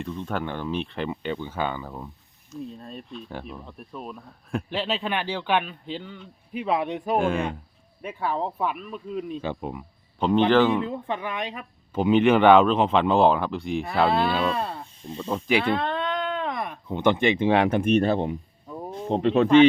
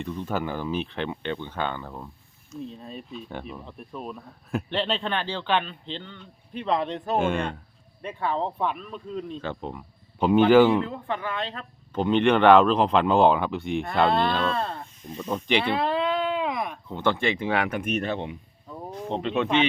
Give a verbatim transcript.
ทุกทุกท่านนะมีใครแอบข้างๆนะผมนี่นะเอฟซีพี่บ่าวเตโซนะฮะและในขณะเดียวกันเห็นพี่บ่าวเตโซเนี่ยได้ข่าวว่าฝันเมื่อคืนนี้ครับผมผมมีเรื่องหรือว่าฝันร้ายครับผมมีเรื่องราวเรื่องความฝันมาบอกนะครับเอฟซีเช้านี้ครับผมต้องแจ้งถึงผมต้องแจ้งถึงงานทันทีนะครับผมผมเป็นคนที่